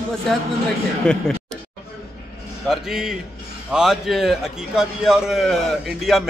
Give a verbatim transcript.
सेहतमंद रखे। सर जी आज अकीका भी है और इंडिया में